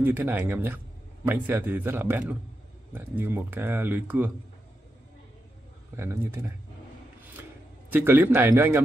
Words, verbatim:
như thế này anh em nhé. Bánh xe thì rất là bén luôn. Đấy, như một cái lưới cưa. Đấy, nó như thế này. Trên clip này nếu anh em